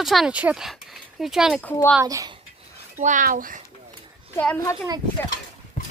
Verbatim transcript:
You're trying to trip. You're trying to quad. Wow. Okay, I'm hugging a trip.